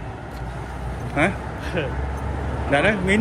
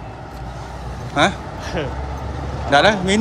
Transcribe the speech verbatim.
Hah? Nggak ada? Min?